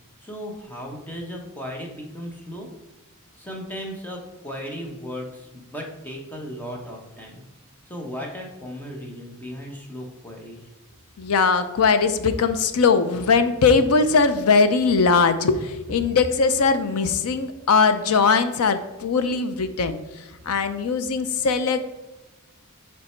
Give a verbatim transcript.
So, how does a query become slow? Sometimes a query works but take a lot of time. So, what are common reasons behind slow queries? Yeah, queries become slow when tables are very large, indexes are missing, or joins are poorly written, and using select